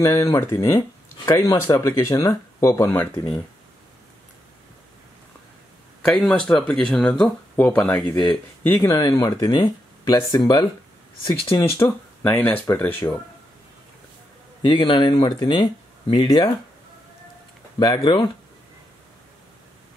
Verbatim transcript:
ನಾನೇನು ಮಾಡ್ತೀನಿ, ಕೈನ್ ಮಾಸ್ಟರ್ ಅಪ್ಲಿಕೇಶನ್ನ ಓಪನ್ ಮಾಡ್ತೀನಿ. ಕೈನ್ ಮಾಸ್ಟರ್ ಅಪ್ಲಿಕೇಶನ್ ಅದು ಓಪನ್ ಆಗಿದೆ. ಈಗ ನಾನೇನು ಮಾಡ್ತೀನಿ, ಪ್ಲಸ್ ಸಿಂಬಲ್ ಸಿಕ್ಸ್ಟೀನ್ ಇಷ್ಟು ನೈನ್ ಆಸ್ಪೆಕ್ಟ್ ರೇಷಿಯೋ. ಈಗ ನಾನೇನು ಮಾಡ್ತೀನಿ, ಮೀಡಿಯಾ ಬ್ಯಾಕ್ಗ್ರೌಂಡ್